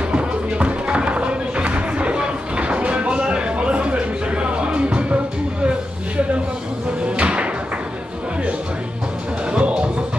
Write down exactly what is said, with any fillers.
siedem tam kurwa.